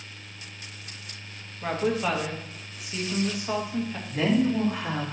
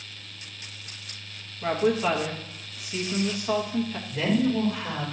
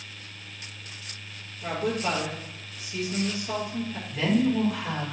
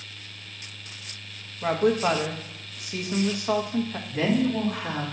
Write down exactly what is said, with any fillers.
Rub with butter, season with salt and pepper. Then you will have